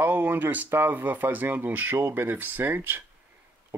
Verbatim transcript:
onde eu estava fazendo um show beneficente.